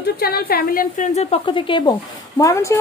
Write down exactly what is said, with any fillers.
YouTube channel family and friends এর পক্ষ থেকে এবং ময়মনসিংহ